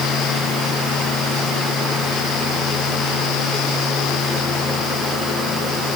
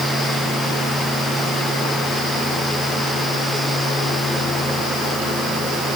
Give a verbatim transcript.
(no speech)